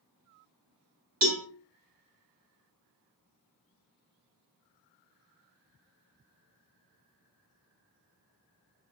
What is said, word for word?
(no speech)